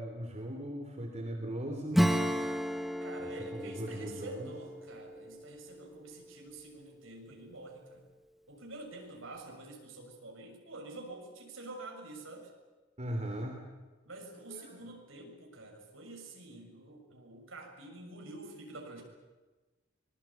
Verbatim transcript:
O jogo foi tenebroso. Cara, é porque a estarrecedor, cara. Estarrecedor como esse time no segundo tempo, ele morre, cara. O primeiro tempo do Vasco, depois da expulsão principalmente, pô, ele jogou o que tinha que ser jogado ali, sabe? Aham. Mas no segundo tempo, cara, foi assim, o, o Carpini engoliu o Felipe da Prancha.